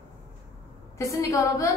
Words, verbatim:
됐습니까, 여러분?